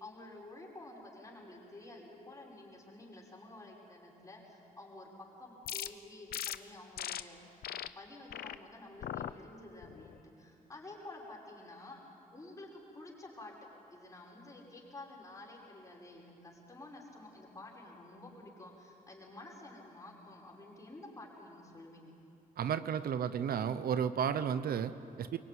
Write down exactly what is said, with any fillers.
அவங்களோட உழைப்பு வந்து பார்த்தீங்கன்னா நம்மளுக்கு தெரியாது. இது போல நீங்க சொன்னீங்கல்ல சமூக வலைதளத்துல அவங்க ஒரு பக்கம் பேசி பண்ணி அவங்களுடைய பதிவு வந்து பண்ணும்போது நம்மளுக்கே தெரிஞ்சது அப்படின்ட்டு. அதே போல பார்த்தீங்கன்னா உங்களுக்கு பிடிச்ச பாட்டு இது நான் வந்து கேட்காத நாளே கிடையாது, எனக்கு கஷ்டமோ நஷ்டமோ இந்த பாட்டு எனக்கு ரொம்ப பிடிக்கும், இந்த மனசை எனக்கு மாற்றும் அப்படின்ட்டு எந்த பாட்டு நீங்க சொல்லுவீங்க? அமர்க்களத்தில பார்த்தீங்கன்னா, ஒரு பாடல் வந்து எஸ்பி